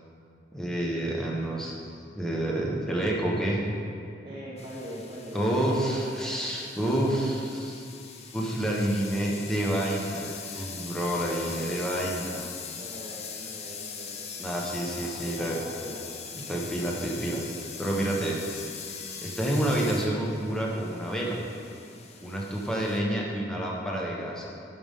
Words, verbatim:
Eh, a nos, eh, chaleco, ¿qué? Epa, epa, epa. Uf, uf, uf, la adiviné de vaina. Uf, bro, la adiviné de vaina. Bueno, bueno, bueno. Ah, sí, sí, sí, la, estoy pila, estoy pila. Pero mírate esto. Estás en una habitación oscura con una vela, una estufa de leña y una lámpara de gas.